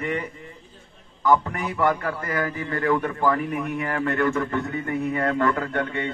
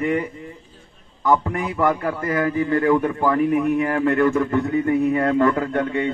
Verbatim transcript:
ये अपने ही बात करते हैं जी, मेरे उधर पानी नहीं है, मेरे उधर बिजली नहीं है, मोटर जल गई।